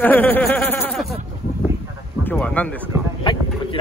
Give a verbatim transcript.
今日は何ですか？はい、こちら